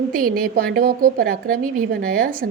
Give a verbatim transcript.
कुंती ने पांडवों को पराक्रमी भी बनाया।